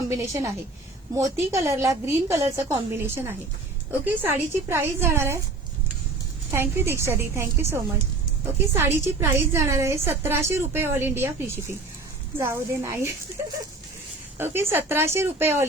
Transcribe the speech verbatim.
Combination आहे. मोती कलरला green कलरचं कॉम्बिनेशन आहे. ओके, साडीची प्राइस जाणार आहे, thank you दीक्षादी, thank you so much. Okay, साडीची price जाणार आहे सतराशे रुपये, ऑल इंडिया फ्री शिपिंग. जाऊ दे नाही. ओके, सतराशे रुपये ऑल